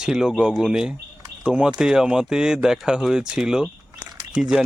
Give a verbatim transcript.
ছিল গগনে, তোমাতে আমাতে দেখা হয়েছিল কি জানি